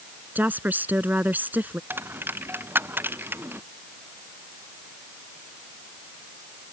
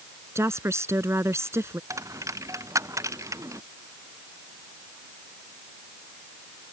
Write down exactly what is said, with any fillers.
Jasper stood rather stiffly.